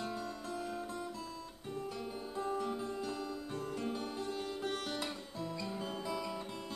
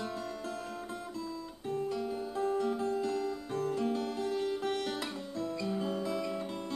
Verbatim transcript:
(no speech)